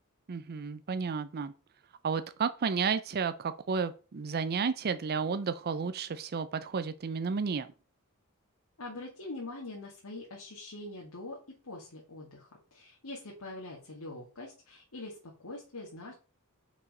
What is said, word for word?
Мгм. Понятно. А вот как понять, э, какое занятие для отдыха лучше всего подходит именно мне? Обрати внимание на свои ощущения до и после отдыха. Если появляется легкость или спокойствие, значит